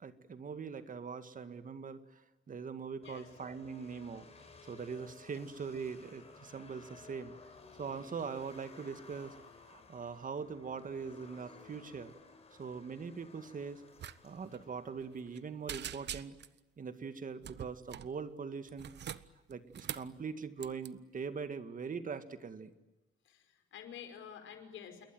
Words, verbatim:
like a movie like I watched. I remember there is a movie called Yes. Finding Nemo. So that is the same story. It, it resembles the same. So also I would like to discuss uh, how the water is in the future. So many people says uh, that water will be even more important in the future because the world pollution like is completely growing day by day very drastically. And may uh, and yes,